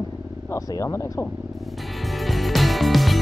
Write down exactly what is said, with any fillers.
I'll see you on the next one.